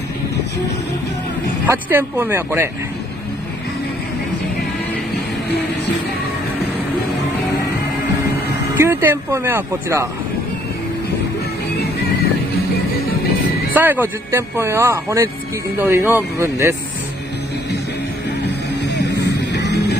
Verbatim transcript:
はち店舗目はこれ。きゅう店舗目はこちら。最後じゅってんぽめは骨付き緑の部分です。